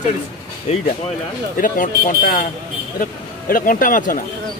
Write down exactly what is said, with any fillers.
এইটা এটা কন্টা এটা এটা কন্টা মাছ না